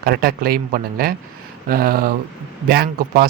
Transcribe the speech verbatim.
கரெக்டாக கிளைம் பண்ணுங்கள். Bank pass